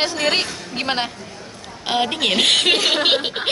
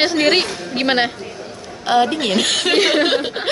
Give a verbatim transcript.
Sendiri gimana? Uh, dingin.